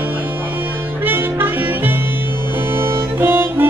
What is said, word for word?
(no speech)